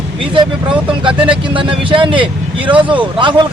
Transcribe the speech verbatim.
BJP ప్రభుత్వం గద్దెనెక్కిందన్న విషయాన్ని ఈ రోజు రాహుల్